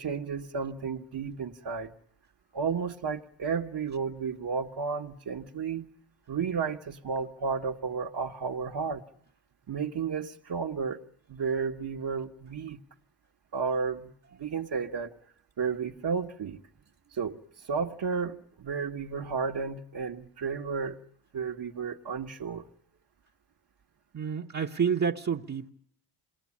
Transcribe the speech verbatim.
changes something deep inside. Almost like every road we walk on gently rewrites a small part of our, of our heart, making us stronger where we were weak, or we can say that where we felt weak. So, softer where we were hardened, and braver where we were unsure. Mm, I feel that so deep.